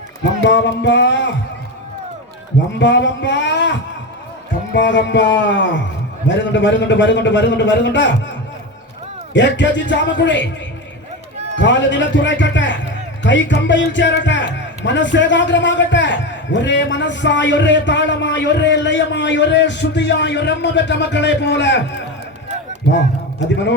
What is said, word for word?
వంబా వంబా వంబా వంబా കമ്പാ കമ്പാ വരുന്നുണ്ട് വരുന്നുണ്ട് വരുന്നുണ്ട് വരുന്നുണ്ട് വരുന്നുണ്ട് എ കെ ജി ചാമക്കുഴി കാല് നിലത്തുറയ്ക്കട്ടെ കൈ കമ്പയിൽ ചേരട്ടെ മനസ്സേകാഗ്രമാകട്ടെ ഒരേ മനസ്സായി ഒരേ താളമായി ഒരേ ലയമായി ഒരേ ശ്രുതിയായി ഒരമ്മ പെറ്റ മക്കളെ പോലെ അതിമനോ